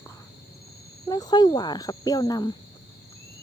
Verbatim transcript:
ไม่ค่อยหวานครับเปรี้ยวนำ